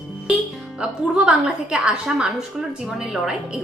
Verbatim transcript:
এই পূর্ব বাংলা থেকে আসা মানুষগুলোর জীবনের লড়াই